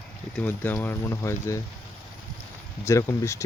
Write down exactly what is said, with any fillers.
ইতিমধ্যে আমার মনে হয় যে যেরকম বৃষ্টি